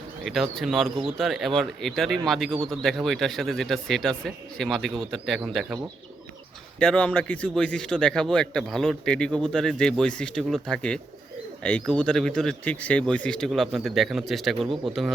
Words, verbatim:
এটা হচ্ছে নর কবুতর। এবার এটারই মাদি কবুতর দেখাবো, এটার সাথে যেটা সেট আছে সেই মাদি কবুতরটা এখন দেখাবো। এটারও আমরা কিছু বৈশিষ্ট্য দেখাবো। একটা ভালো টেডি কবুতরের যে বৈশিষ্ট্যগুলো থাকে এই কবুতরের ভিতরে ঠিক সেই বৈশিষ্ট্যগুলো আপনাদের দেখানোর চেষ্টা করব। প্রথমে